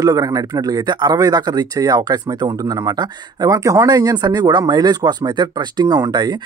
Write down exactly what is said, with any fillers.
లో కనుక నడిపినట్లయితే అరవై దాకా రీచ్ అయ్యే అవకాశం అయితే ఉంటుందన్నమాట. మనకి హోండా ఇంజన్స్ అన్ని కూడా మైలేజ్ కోసం అయితే ట్రస్టింగ్ గా ఉంటాయి.